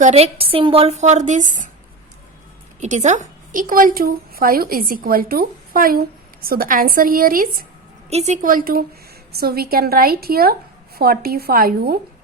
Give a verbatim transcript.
correct symbol for this? It is a equal to. five is equal to five. So the answer here is is equal to. So we can write here forty-five